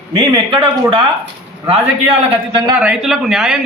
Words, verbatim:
మేము ఎక్కడ కూడా రాజకీయాలకు అతీతంగా రైతులకు న్యాయం